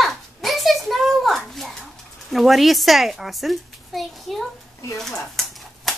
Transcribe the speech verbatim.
This is number one now. Now what do you say, Austin? Thank you. You're welcome.